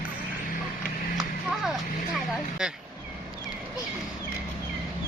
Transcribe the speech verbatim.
พ่อเหอะถ่ายก่อน